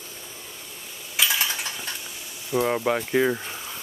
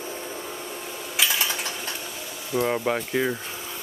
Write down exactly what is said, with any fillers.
We are back here